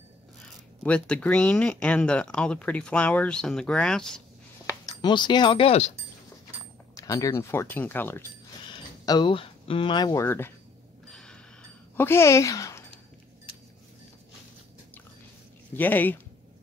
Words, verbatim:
with the green and the all the pretty flowers and the grass. And we'll see how it goes. one hundred fourteen colors. Oh my word. Okay. Yay.